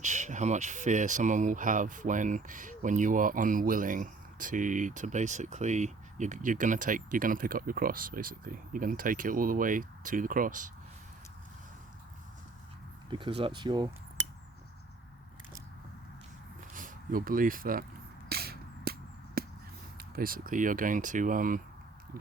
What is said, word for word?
how much fear someone will have when when you are unwilling to to basically you're, you're gonna take you're gonna pick up your cross. Basically, you're gonna take it all the way to the cross, because that's your your belief that basically you're going to um